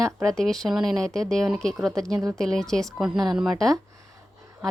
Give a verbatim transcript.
ప్రతి విషయంలో నేనైతే దేవునికి కృతజ్ఞతలు తెలియచేసుకుంటున్నాను అనమాట.